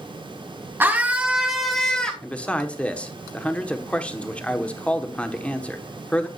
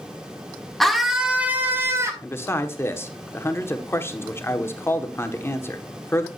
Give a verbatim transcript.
Ah! And besides this, the hundreds of questions which I was called upon to answer, further